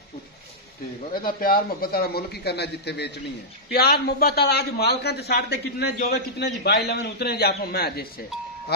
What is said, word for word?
ठीक है, ਇਹਦਾ ਪਿਆਰ ਮੁਹੱਬਤ ਵਾਲਾ ਮੁੱਲ ਕੀ ਕਰਨਾ ਜਿੱਥੇ ਵੇਚਣੀ ਹੈ? ਪਿਆਰ ਮੁਹੱਬਤ ਵਾਲਾ ਅੱਜ ਮਾਲਕਾਂ ਤੇ ਸਾਡੇ ਤੇ ਕਿਤਨੇ ਜੋਵੇ ਕਿਤਨੇ ਜੀ ਬਾਈ ਲਵਨ ਉਤਨੇ ਜਾਫੋ ਮੈਂ ਜਿਸ से